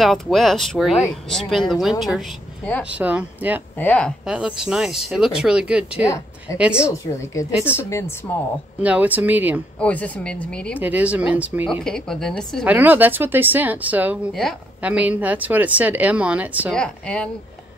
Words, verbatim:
Southwest where right, you spend the winters. Yeah. So, yeah. Yeah. That looks nice. Super. It looks really good, too. Yeah, it it's, feels really good. This is a men's small. No, it's a medium. Oh, is this a men's medium? It is a oh, men's medium. Okay, well then this is I don't know. That's what they sent, so. Yeah. I mean, that's what it said, M on it, so. Yeah, and